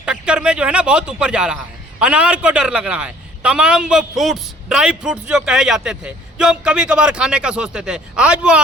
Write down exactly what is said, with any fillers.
टक्कर में जो है ना बहुत ऊपर जा रहा है। अनार को डर लग रहा है। तमाम वो फ्रूट्स, ड्राई फ्रूट्स जो कहे जाते थे, जो हम कभी कभार खाने का सोचते थे, आज वो